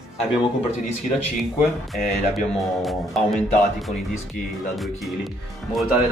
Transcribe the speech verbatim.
Abbiamo comprato i dischi da cinque e li abbiamo aumentati con i dischi da due chili, in modo tale